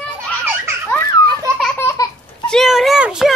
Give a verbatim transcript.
Shoot him! Shoot!